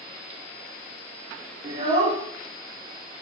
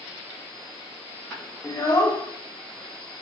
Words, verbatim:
Hello?